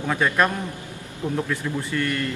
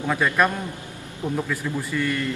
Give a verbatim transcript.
Pengecekan untuk distribusi